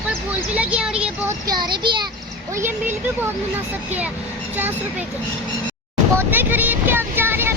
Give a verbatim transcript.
पर फूल भी लगे हैं और ये बहुत प्यारे भी हैं और ये मिल भी बहुत मुनासिब के है, पचास रुपए के। पौधे खरीद के हम जा रहे हैं